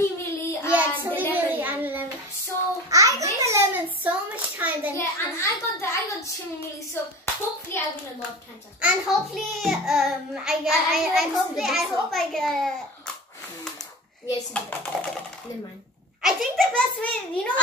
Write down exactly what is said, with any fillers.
Really, uh, yeah, it's really, really and lemon. So I got this, the lemon so much time. Then yeah, and I got the I got the chili really. So hopefully I win a lot of times. And hopefully, um, I get. I, I, I, I hopefully I hope I get. Yes, never mind. I think the best way, you know.